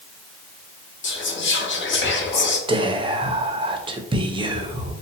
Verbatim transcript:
Dare to be you.